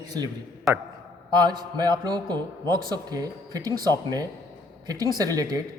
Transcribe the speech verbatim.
Delivery. आज मैं आप लोगों को वर्कशॉप के फिटिंग शॉप में फिटिंग से रिलेटेड